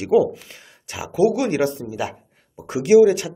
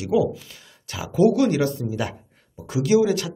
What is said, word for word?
고 자, 곡은 이렇습니다. 뭐 그 겨울의 찻